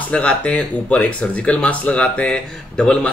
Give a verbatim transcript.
लगाते हैं, ऊपर एक सर्जिकल मास्क लगाते हैं, डबल मास्क